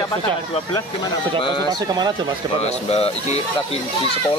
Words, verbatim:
Tanggal dua belas gimana? Sudah konsultasi kemana aja Mas? Mas, Mbak, ini lagi di sekolah.